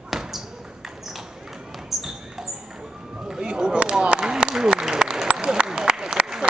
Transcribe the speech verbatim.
哎，好高啊！